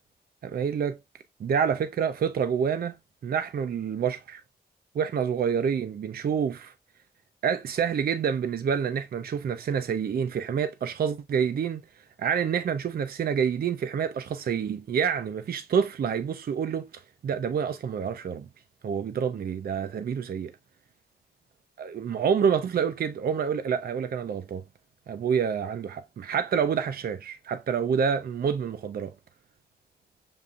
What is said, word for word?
قايل لك دي على فكرة فطرة جوانا نحن البشر، واحنا صغيرين بنشوف سهل جدا بالنسبة لنا ان احنا نشوف نفسنا سيئين في حماية اشخاص جيدين، عن ان احنا نشوف نفسنا جيدين في حماية اشخاص سيئين. يعني مفيش طفل هيبص يقول له ده ده ابويا اصلا ما بيعرفش يربي، هو بيضربني ليه، ده تربيته سيئة. عمر ما طفل هيقول كده، عمره هيقول لك لا، هيقول لك انا اللي غلطان، ابويا عنده حق، حتى لو ابوه ده حشاش، حتى لو ابوه ده مدمن مخدرات.